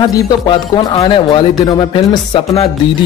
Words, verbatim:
दीपिका पादुकोण आने वाले दिनों में फिल्म सपना दीदी